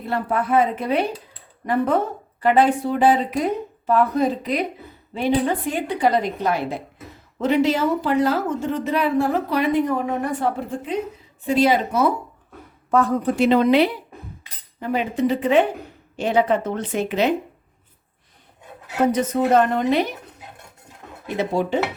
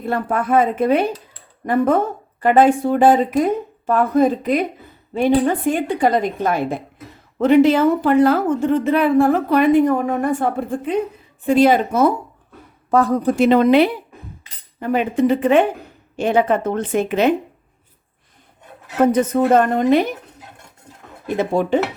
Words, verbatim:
பாகா இருக்கவே நம்ம கடாய் சூடாக இருக்குது, பாகம் இருக்குது. வேணும்னா சேர்த்து கலரிக்கலாம். இதை உருண்டையாகவும் பண்ணலாம். உதிர் உதிராக இருந்தாலும் குழந்தைங்க ஒன்று ஒன்றா சாப்பிட்றதுக்கு சரியாக இருக்கும். பாகு குத்தின உடனே நம்ம எடுத்துகிட்டு இருக்கிற ஏலக்காய் தூள் சேர்க்குறேன். கொஞ்சம் சூடான உடனே இதை போட்டு